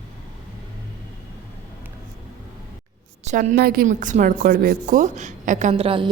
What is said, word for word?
ಚೆನ್ನಾಗಿ ಮಿಕ್ಸ್ ಮಾಡ್ಕೊಳ್ಬೇಕು, ಯಾಕಂದ್ರೆ ಅಲ್ಲಿ